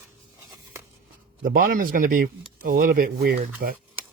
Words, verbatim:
The bottom is going to be a little bit weird, but